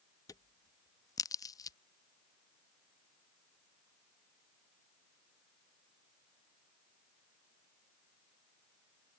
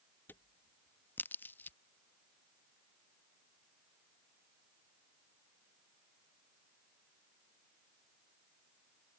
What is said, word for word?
(no speech)